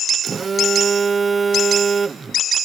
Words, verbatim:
(no speech)